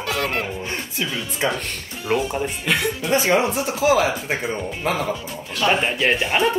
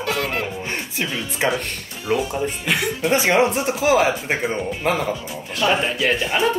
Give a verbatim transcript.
シンプルに疲れる老化ですね。確かに俺もずっとコアはやってたけどなんなかったな。だっていやいやあなた